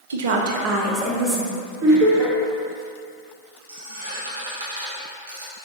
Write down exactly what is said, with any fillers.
She dropped her eyes and listened.